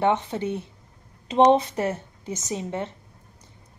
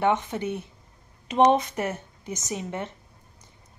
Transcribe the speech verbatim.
dag vir die twaalfde Desember